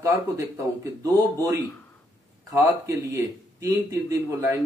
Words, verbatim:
car को देखता हूं कि दो बोरी खाद के लिए तीन तीन दिन वो लाइन